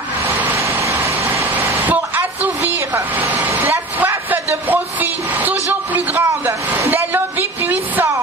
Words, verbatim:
pour assouvir la soif de profit toujours plus grande des lobbies puissants.